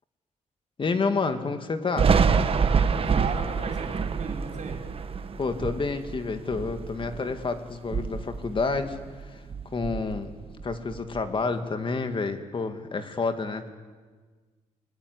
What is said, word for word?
E aí, meu mano, como que você tá? Cara, parceiro, tranquilo, e você? Pô, tô bem aqui, velho. Tô, tô meio atarefado com os bagulhos da faculdade, com, com as coisas do trabalho também, velho. Pô, é foda, né?